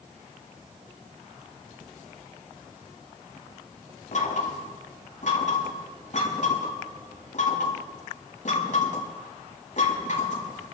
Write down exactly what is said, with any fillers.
(no speech)